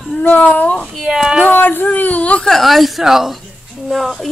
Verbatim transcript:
No. Yeah. No, I didn't even look at myself. No.